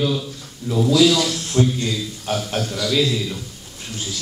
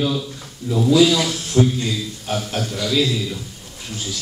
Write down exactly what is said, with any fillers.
Lo bueno fue que a, a través de los sucesivos